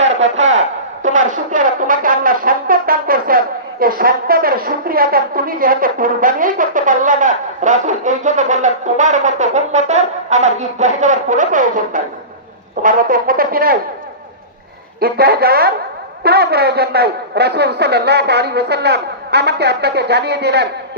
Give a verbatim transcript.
কথা তোমার শুকরিয়া, তোমাকে আল্লাহ সম্পদ দান করছেন, এই সম্পদের শুকরিয়া দান তুমি যেহেতু কুরবানিই করতে পারলা না, রাসূল এই জন্য বললেন তোমার মতো উম্মতের আমার ঈদগাহে যাওয়ার কোনো প্রয়োজন নাই। তোমার মতো উম্মতের কি নাই? ঈদগাহে যাওয়ার কোনো প্রয়োজন নাই। রাসূল সাল্লাল্লাহু আলাইহি ওয়াসাল্লাম আমাকে আপনাকে জানিয়ে দিলেন